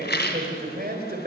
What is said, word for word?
because of Japan's defense